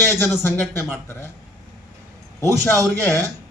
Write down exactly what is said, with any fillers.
ಜನ ಸಂಘಟನೆ ಮಾಡ್ತಾರೆ. ಬಹುಶಃ ಅವ್ರಿಗೆ